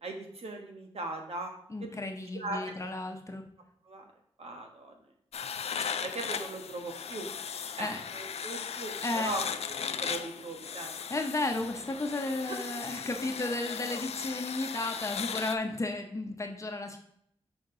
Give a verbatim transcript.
a edizione limitata, che tu dici: "Ah, Incredibile, che tra l'altro. fa provare", madonna mia. Perché poi non lo trovo più, Eh. non lo trovo più, però Eh. comunque lo ritrovi, dai. È vero, questa cosa del capito, del dell'edizione limitata sicuramente, mhmm, peggiora la